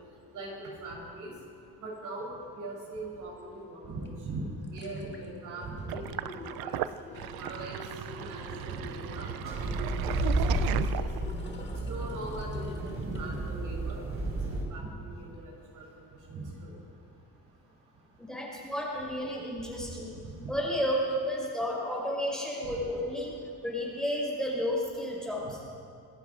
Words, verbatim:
like in factories, but now we are seeing common in automation. A I can craft beautiful robots, analyze signals, and it's no longer just manual labor, it's impacting intellectual professions too. That's what really interests me. Earlier, people thought automation would only replace the low skilled jobs.